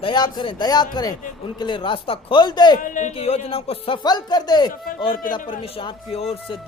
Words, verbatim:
दया करें, दया करें, उनके लिए रास्ता खोल दे, उनकी योजनाओं को सफल कर दे। और पिता परमेश्वर आपकी ओर से